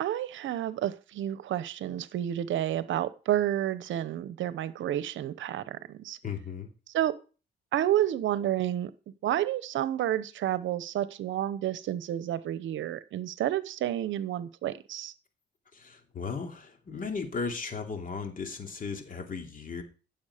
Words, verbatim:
I have a few questions for you today about birds and their migration patterns. hmm So, I was wondering, why do some birds travel such long distances every year instead of staying in one place? Well, many birds travel long distances every year